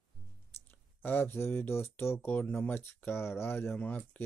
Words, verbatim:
आप सभी दोस्तों को नमस्कार। आज हम आपके